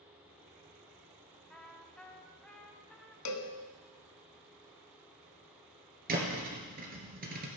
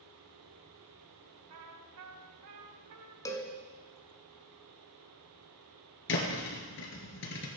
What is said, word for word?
(no speech)